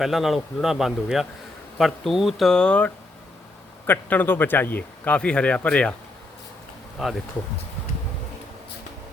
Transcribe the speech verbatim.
ਪਹਿਲਾਂ ਨਾਲੋਂ ਖੁੱਲ੍ਹਣਾ ਬੰਦ ਹੋ ਗਿਆ, ਪਰ ਤੂਤ ਕੱਟਣ ਤੋਂ ਬਚਾਈਏ, ਕਾਫੀ ਹਰਿਆ ਭਰਿਆ। ਆ ਦੇਖੋ